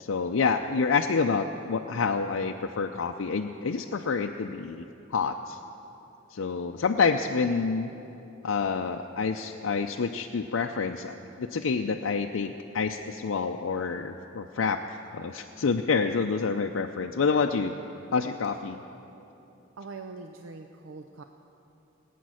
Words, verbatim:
So yeah, you're asking about what, how I prefer coffee. I, I just prefer it to be hot. So sometimes when uh, I, s- I switch to preference, it's okay that I take iced as well or, or frap. Uh, so there, so those are my preference. What about you? How's your coffee? Oh, I only drink cold coffee.